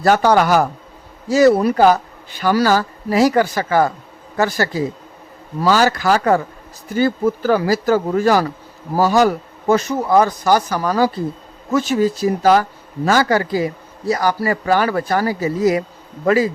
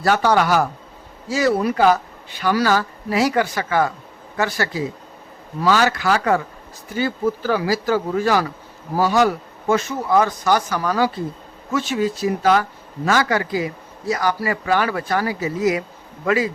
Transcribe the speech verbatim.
जाता रहा। ये उनका सामना नहीं कर सका कर सके। मार खाकर स्त्री पुत्र मित्र गुरुजन महल पशु और साज सामानों की कुछ भी चिंता ना करके ये अपने प्राण बचाने के लिए बड़ी